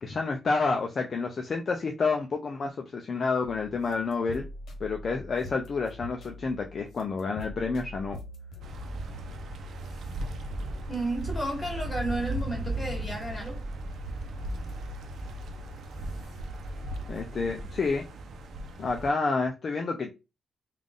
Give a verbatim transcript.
que ya no estaba, o sea que en los sesenta sí estaba un poco más obsesionado con el tema del Nobel, pero que a esa altura, ya en los ochenta, que es cuando gana el premio, ya no. Mm, supongo que lo ganó en el momento que debía ganarlo. Este, sí. Acá estoy viendo que